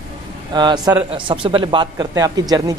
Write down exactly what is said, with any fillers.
आ, sir सबसे पहले बात करते हैं आपकी जर्नी